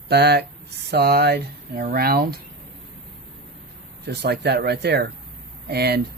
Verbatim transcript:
back, side, and around, just like that right there. And